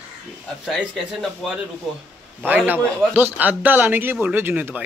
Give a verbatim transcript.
अब साइज कैसे नपवा रहे, रुको भाई ना दोस्त अद्दा लाने के लिए बोल रहे जुनेद भाई।